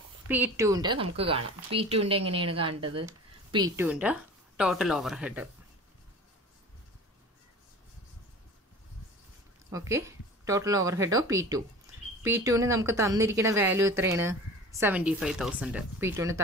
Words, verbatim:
P ടുവിൻ്റെ നമുക്ക് കാണാം. പി ടുവിൻ്റെ എങ്ങനെയാണ് കാണേണ്ടത്? പി ടുവിൻ്റെ total over head. Okay, total over ഹെഡോ P two. P ടുവിന് നമുക്ക് തന്നിരിക്കുന്ന വാല്യൂ എത്രയാണ്? Seventy five thousand. പി ടുവിന്